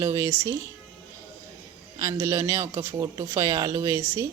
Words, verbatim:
వేసి అందులోనే ఒక ఫోర్ టు ఫైవ్ ఆలు వేసి